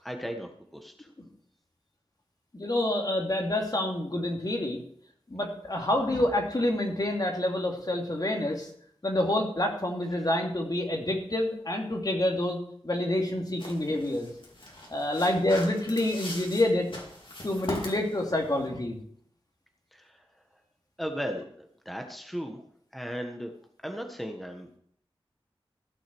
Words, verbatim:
I try not to post. You know, uh, that does sound good in theory, but uh, how do you actually maintain that level of self awareness when the whole platform is designed to be addictive and to trigger those validation seeking behaviors? Uh, like they have literally engineered it to manipulate your psychology. Uh, well, that's true. And I'm not saying I'm